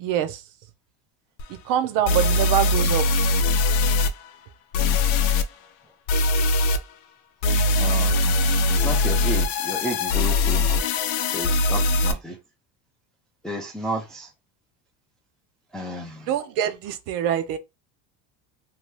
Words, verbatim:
Yes, it comes down, but it never goes up. Uh, not your age. Your age is always going up. So it's- that is not it. There's not. Um, Don't get this thing right. Eh?